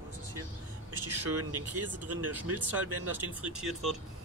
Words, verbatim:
Das ist hier richtig schön den Käse drin, der schmilzt halt, wenn das Ding frittiert wird.